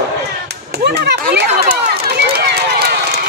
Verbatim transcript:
পুনরাবৃত্তি